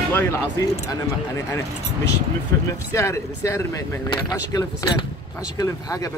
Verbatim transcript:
والله العظيم انا انا انا مش في سعر بسعر ما, ما ينفعش اتكلم في سعر، ما ينفعش اتكلم في حاجه، بس